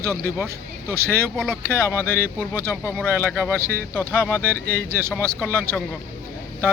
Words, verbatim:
জন দিবস। তো সেই উপলক্ষে আমাদের এই পূর্ব চম্পামুড়া এলাকাবাসী তথা আমাদের এই যে সমাজ কল্যাণ সংঘ